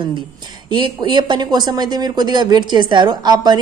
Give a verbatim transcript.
ఉంది. ఏ ఏ పని కోసం అయితే మీరు కొద్దిగా వెయిట్ చేస్తారో ఆ పని